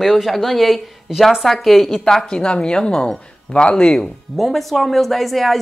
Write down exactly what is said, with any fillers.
Eu já ganhei, já saquei e tá aqui na minha mão. Valeu! Bom, pessoal, meus dez reais